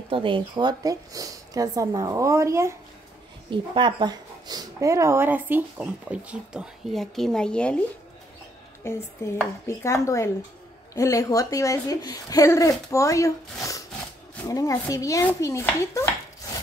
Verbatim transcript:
de ejote, con zanahoria y papa. Pero ahora sí, con pollito. Y aquí Nayeli, este, picando el, el ejote, iba a decir, el repollo. Miren, así bien finitito.